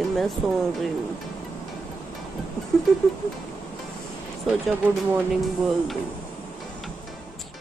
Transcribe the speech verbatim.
मैं सो रही हूँ। सोचा गुड मॉर्निंग बोल दूँ।